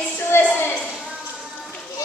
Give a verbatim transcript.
To listen.